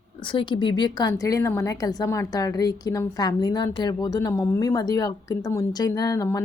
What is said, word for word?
So ಈಕಿ B B ಅಕ್ಕ ಅಂಥೇಳಿ ನಮ್ಮ ಮನ್ಯಾಗ ಕೆಲಸ ಮಾಡ್ತಾಳ್ರಿ. ಈಕಿ ನಮ್ಮ ಫ್ಯಾಮ್ಲಿನ ಅಂತ ಹೇಳ್ಬೋದು. ನಮ್ಮ ಮಮ್ಮಿ ಮದುವೆ ಆಗೋಕ್ಕಿಂತ ಮುಂಚೆಯಿಂದ ನಮ್ಮ